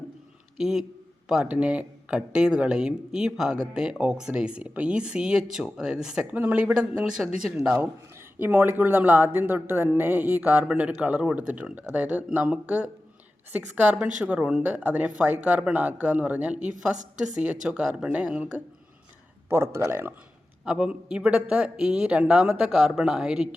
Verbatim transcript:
ഈ പാർട്ടിനെ കട്ട് ചെയ്ത് കളയും, ഈ ഭാഗത്തെ ഓക്സിഡൈസ് ചെയ്യും. അപ്പോൾ ഈ സി എച്ച് ഒ അതായത് സെഗ്മെൻറ്റ് നമ്മളിവിടെ നിങ്ങൾ ശ്രദ്ധിച്ചിട്ടുണ്ടാവും, ഈ മോളിക്യൂൾ നമ്മൾ ആദ്യം തൊട്ട് തന്നെ ഈ കാർബൺ ഒരു കളർ കൊടുത്തിട്ടുണ്ട്. അതായത് നമുക്ക് സിക്സ് കാർബൺ ഷുഗർ ഉണ്ട്, അതിനെ ഫൈവ് കാർബൺ ആക്കുക എന്ന് പറഞ്ഞാൽ ഈ ഫസ്റ്റ് സി എച്ച് ഒ കാർബണെ നമുക്ക് പുറത്ത് കളയണം. അപ്പം ഇവിടുത്തെ ഈ രണ്ടാമത്തെ കാർബൺ ആയിരിക്കും